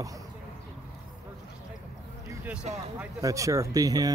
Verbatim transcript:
That's Sheriff Behan.